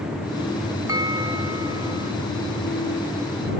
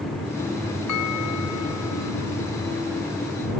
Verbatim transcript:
(no speech)